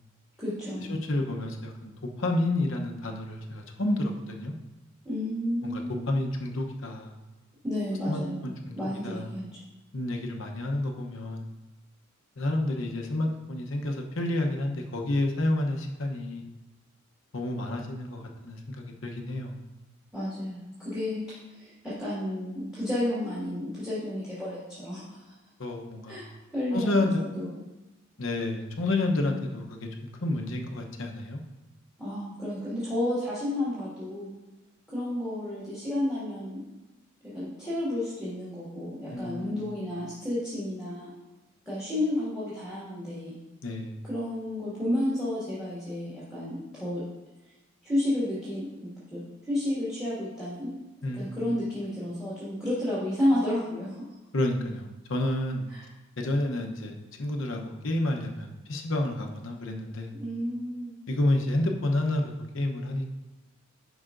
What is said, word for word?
그쵸. 티셔츠를 보면서 약간 도파민이라는 단어를 제가 처음 들었거든요. 뭔가 음. "도파민 중독이다. 네 맞아요. 스마트폰 많이 중독이다." 들어봤죠. 이런 얘기를 많이 하는 거 보면 사람들이 이제 스마트폰이 생겨서 편리하긴 한데 거기에 사용하는 시간이 너무 많아지는 것 같다는 생각이 들긴 해요. 맞아요. 그게 약간 부작용 아닌 부작용이 돼 버렸죠. 또 뭔가 편리함 청소년들 정도. 네 청소년들한테도 그게 좀 큰 문제인 것 같지 않아요? 아 그러니까 근데 저 자신만 봐도 그런 거를 이제 시간 나면 약간 책을 볼 수도 있는 거고 약간 음. 운동이나 스트레칭이나 그러니까 쉬는 방법이 다양한데 네. 그런 걸 보면서 제가 이제 약간 더 휴식을 느낀 뭐죠 휴식을 취하고 있다는 약간 그런 음. 느낌이 들어서 좀 그렇더라고요. 이상하더라고요. 그러니깐요. 저는 예전에는 인제 친구들하고 게임하려면 피시방을 가거나 그랬는데 음. 지금은 이제 핸드폰 하나로도 게임을 하니